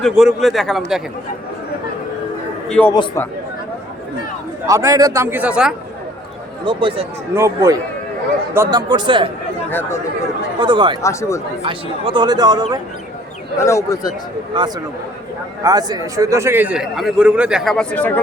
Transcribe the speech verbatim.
গরুগুলো দেখালাম, দেখেন কি অবস্থা। আপনার এটার দাম কি চাচা? নব্বই নব্বই দরদাম করছে? কত কয়? আশি বলতে। আশি কত হলে দেওয়া যাবে? আচ্ছা নব্বই। আচ্ছা সুদর্শক, এই যে আমি গরুগুলো দেখাবার চেষ্টা করলাম।